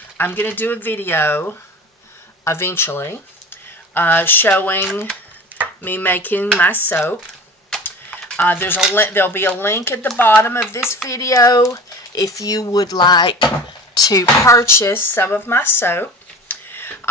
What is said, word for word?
I'm going to do a video eventually uh, showing me making my soap. Uh, there's a there'll be a link at the bottom of this video if you would like to purchase some of my soap.